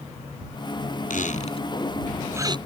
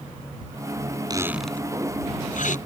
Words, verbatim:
(no speech)